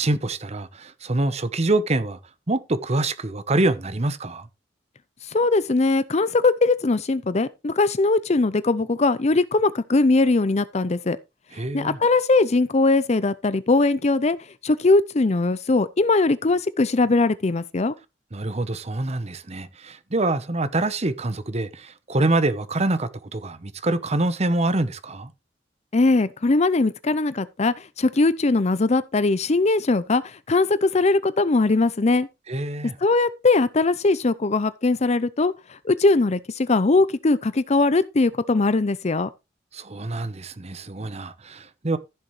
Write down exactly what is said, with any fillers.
進歩したら、その初期条件はもっと詳しくわかるようになりますか？そうですね。観測技術の進歩で昔の宇宙の凸凹がより細かく見えるようになったんです。で、新へえ。しい人工衛星だったり望遠鏡で初期宇宙の様子を今より詳しく調べられていますよ。なるほど、そうなんですね。では、その新しい観測で、これまでわからなかったことが見つかる可能性もあるんですか？ええ、これまで見つからなかった初期宇宙の謎だったり新現象が観測されることもありますね。へえ。で、そうやって新しい証拠が発見されると宇宙の歴史が大きく書き換わるっていうこともあるんですよ。そうなんですね。すごいな。では、